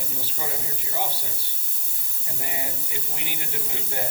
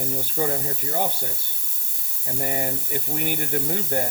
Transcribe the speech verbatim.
And you'll scroll down here to your offsets. And then if we needed to move that,